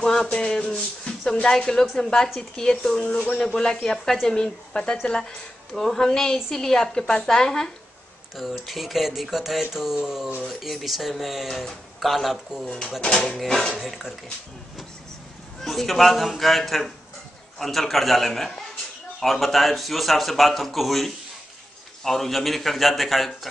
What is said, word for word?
वहाँ पे समुदाय के लोग से हम बातचीत किए तो उन लोगों ने बोला कि आपका ज़मीन पता चला, तो हमने इसीलिए आपके पास आए हैं। तो ठीक है, दिक्कत है तो ये विषय में कल आपको बता देंगे भेंट करके। उसके बाद हम गए थे अंचल कार्यालय में और बताया, सीओ साहब से बात हमको हुई और जमीन के कागजात दिखाए।